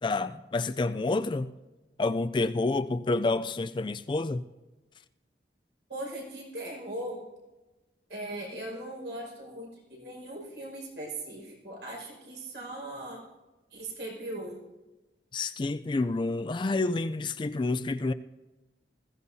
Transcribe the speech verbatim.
Tá. Mas você tem algum outro? Algum terror por- pra eu dar opções pra minha esposa? Poxa, de terror, é, eu não gosto muito de nenhum filme específico. Acho que só Escape Room. Escape Room. Ah, eu lembro de Escape Room. Escape Room.